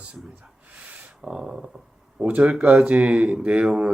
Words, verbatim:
어, 오 절까지 내용을